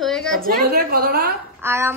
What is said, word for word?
হয়ে গেছে আর